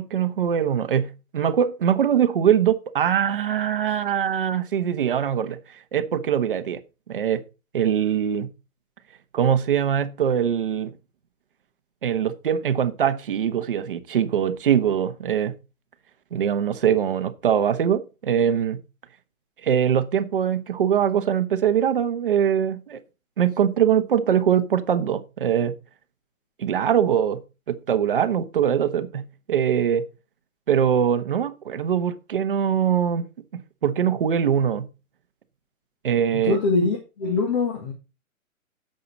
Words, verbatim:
Que no jugué el uno. Eh, me acuer me acuerdo que jugué el dos. ¡Ah! Sí, sí, sí, ahora me acordé. Es porque lo pirateé. Eh, el ¿cómo se llama esto? El en los tiempos, en cuando estaba chico, sí, así, chico, chico, eh, digamos, no sé, como en octavo básico. em, en los tiempos en que jugaba cosas en el P C de pirata, eh, eh, me encontré con el Portal y jugué el Portal dos. eh, y claro, pues, espectacular, me gustó caleta. se- eh, pero no me acuerdo por qué no, por qué no jugué el uno. Yo te diría que el uno